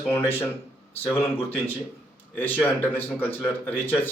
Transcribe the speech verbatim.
foundation సేవలను గుర్తించి Asia international cultural research